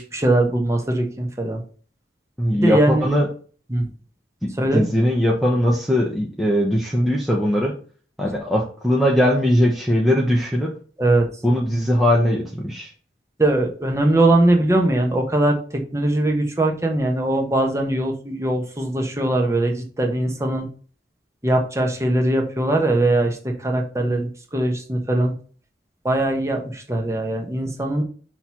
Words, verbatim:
bir şeyler bulması Rick'in falan. Bir de yani Yapanı hı, söyle. dizinin yapanı nasıl e, düşündüyse bunları, hani aklına gelmeyecek şeyleri düşünüp Evet. bunu dizi haline getirmiş. De önemli olan ne biliyor musun? Yani o kadar teknoloji ve güç varken yani o bazen yol, yolsuzlaşıyorlar böyle cidden insanın yapacağı şeyleri yapıyorlar ya veya işte karakterlerin psikolojisini falan bayağı iyi yapmışlar ya. Yani insanın